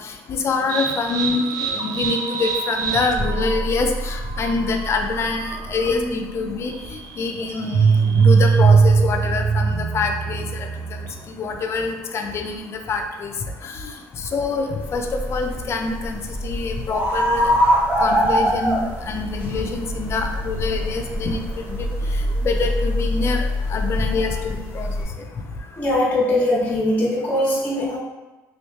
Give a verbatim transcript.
These are all fun we need to get from the rural areas, and that urban areas need to be um, do the process whatever from the factories, electricity, whatever it's containing in the factories. So first of all, it can be consisting a proper configuration and regulations in the rural areas. Then it will be better to be in the urban areas to process it. Yeah, I totally agree with you because in